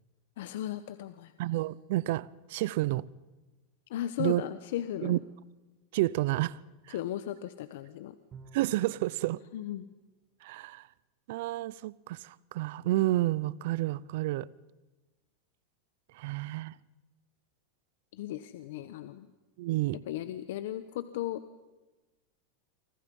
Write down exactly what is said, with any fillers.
あ、そうだったと思います。あの、なんか、シェフの、あ、そう料だ、シェフの、理キュートな。ちょっともさっとした感じの。そうそうそうそう。うん。ああ、そっかそっか。うん、わかるわかる。へいいですよね。あの、え、いい。やっぱやり、やること